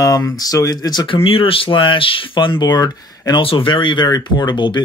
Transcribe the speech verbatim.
Um, so it, it's a commuter slash fun board, and also very, very portable.